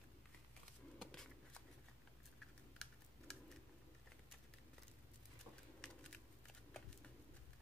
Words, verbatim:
(no speech)